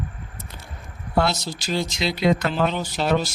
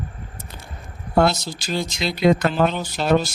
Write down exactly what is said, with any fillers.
આ સૂચવે છે કે તમારો સારો